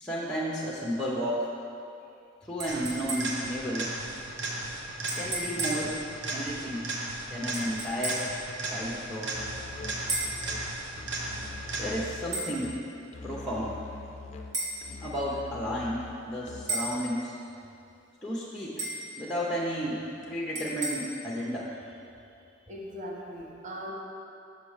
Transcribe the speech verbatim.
Sometimes a simple walk through an unknown neighborhood can be more enriching than an entire guide tour. There is something profound about allowing the surroundings to speak without any predetermined agenda. Exactly. And